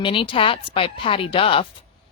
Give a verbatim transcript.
Mini Tats by Patty Duff.